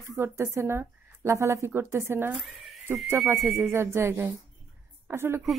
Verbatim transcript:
করতেছে না, লাফালাফি করতেছে না, চুপচাপ আছে যে যার জায়গায়। আসলে খুব